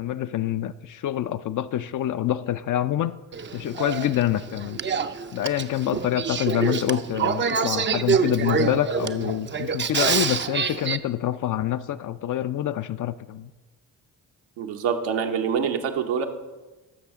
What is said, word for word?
تستمر في إن في الشغل أو في ضغط الشغل أو ضغط الحياة عمومًا، ده شيء كويس جدًا إنك تعمله، ده أيًا كان بقى الطريقة بتاعتك زي ما أنت قُلت يعني تطلع حاجة مفيدة بالنسبة لك أو مش مفيدة أوي، بس هي الفكرة إن أنت بترفّه عن نفسك أو تغيّر مودك عشان تعرف تكمّل. بالضبط، أنا اليومين اللي فاتوا دُولة